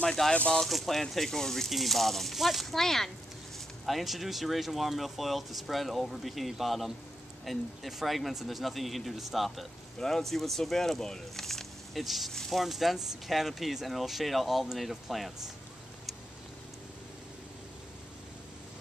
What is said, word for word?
My diabolical plan to take over Bikini Bottom. What plan? I introduce Eurasian water milfoil to spread over Bikini Bottom, and it fragments and there's nothing you can do to stop it. But I don't see what's so bad about it. It forms dense canopies and it will shade out all the native plants.